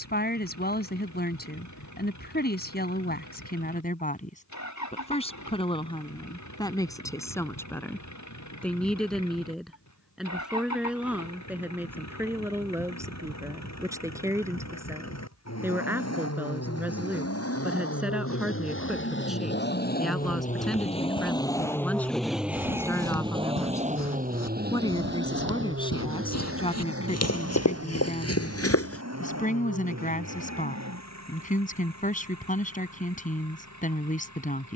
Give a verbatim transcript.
Inspired as well as they had learned to, and the prettiest yellow wax came out of their bodies. But first put a little honey in. That makes it taste so much better. They kneaded and kneaded, and before very long they had made some pretty little loaves of bee bread, which they carried into the cells. They were affable fellows and resolute, but had set out hardly equipped for the chase. The outlaws pretended to be friendly, lunched with them, and started off on their march. "What are your grace's orders?" she asked, dropping a curtsy and scraping the ground with her feet. The spring was in a grassy spot, and Coonskin first replenished our canteens, then released the donkey.